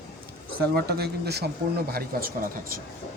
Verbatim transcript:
সালোয়ারটাতে কিন্তু সম্পূর্ণ ভারী কাজ করা থাকছে।